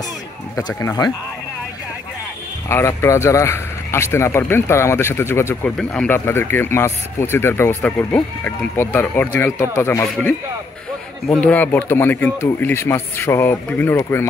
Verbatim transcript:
বেচা কেনা হয়। আর আপনারা যারা আসতে না পারবেন তারা আমাদের সাথে যোগাযোগ করবেন, আমরা আপনাদেরকে মাছ পৌঁছে দেওয়ার ব্যবস্থা করব, একদম পদ্মার অরিজিনাল তরতাজা মাছগুলি। বন্ধুরা, বর্তমানে কিন্তু ইলিশ মাছ সহ বিভিন্ন রকমের